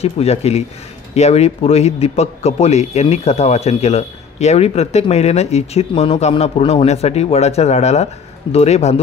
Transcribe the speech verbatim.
ची पूजा केली। यावेळी पुरोहित दीपक कपोले यांनी कथा वाचन केलं। यावेळी प्रत्येक महिलेनं इच्छित मनोकामना पूर्ण होण्यासाठी वडाच्या झाडाला दोरे बांधून